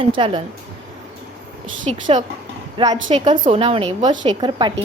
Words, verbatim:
संचालन शिक्षक राजशेखर सोनावणे व शेखर पाटील